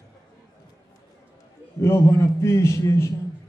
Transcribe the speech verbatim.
Love and appreciation.